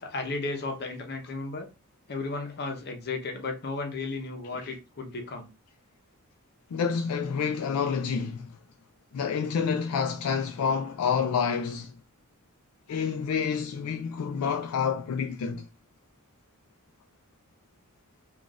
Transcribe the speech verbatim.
The early days of the internet, remember? Everyone was excited, but no one really knew what it would become. That's a great analogy. The internet has transformed our lives in ways we could not have predicted.